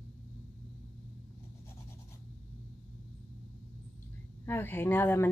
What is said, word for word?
Okay, now that I'm